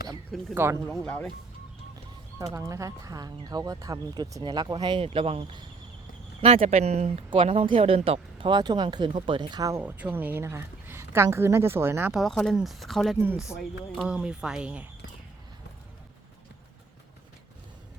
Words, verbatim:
ก่อนลงเราเลยระวังนะคะทางเขาก็ทำจุดสัญลักษณ์ไว้ให้ระวังน่าจะเป็นกลัวนักท่องเที่ยวเดินตกเพราะว่าช่วงกลางคืนเขาเปิดให้เข้าช่วงนี้นะคะกลางคืนน่าจะสวยนะเพราะว่าเขาเล่นเขาเล่นเออมีไฟไง